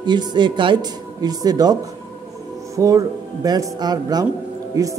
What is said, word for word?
It's a kite. It's a dog. Four bats are brown. It's